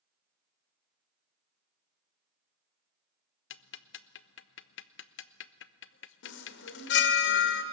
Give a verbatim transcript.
(no speech)